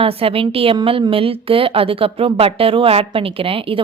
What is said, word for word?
Seventy ML milk அதுக்கப்புறம் பட்டரும் add பண்ணிக்கிறேன். இதை